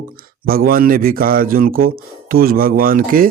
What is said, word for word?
भगवान ने भी कहा अर्जुन को, तू उस भगवान के